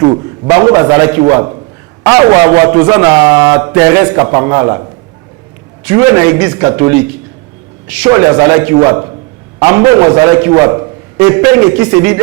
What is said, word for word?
tout bango bazalaki wapi awa watoza na Thérèse Kapangala tué na église catholique Chole azalaki wapi ambongo azalaki wapi epenge qui se dit